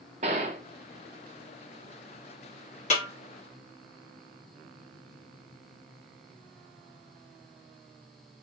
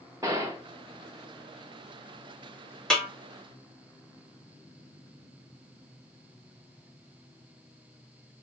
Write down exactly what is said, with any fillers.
(no speech)